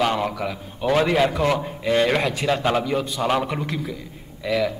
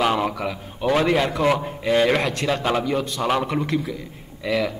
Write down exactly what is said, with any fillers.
oo kale oo wadi arko waxa jira qalabyo tusaalahan qalabkiimka